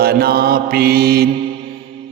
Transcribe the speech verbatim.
hanapin.